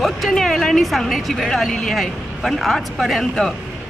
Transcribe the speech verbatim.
सर्वोच्च न्यायालयाने सांगण्याची वेळ आलेली आहे, पण आजपर्यंत